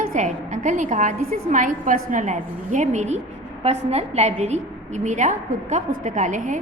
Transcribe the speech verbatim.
Said, uncle ने कहा, this is my personal library, यह मेरी पर्सनल लाइब्रेरी, ये मेरा खुद का पुस्तकालय है।